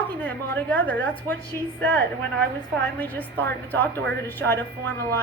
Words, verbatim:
talking to him altogether. That's what she said when I was finally just starting to talk to her to try to form a line.